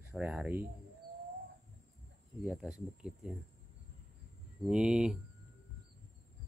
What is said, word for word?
sore hari di atas bukitnya. Ini